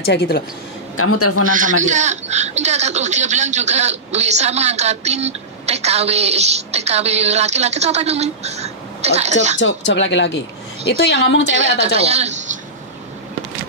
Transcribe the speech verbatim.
aja gitu loh. Kamu teleponan sama dia? Enggak, enggak. Oh, dia bilang juga bisa mengangkatin T K W, T K W laki-laki itu apa namanya? T K W, oh, job, ya? job, job laki-laki. Itu yang ngomong cewek ya, atau cowok?